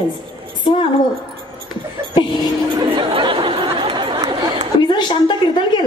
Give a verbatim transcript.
विजर शांत कीर्तन केलं.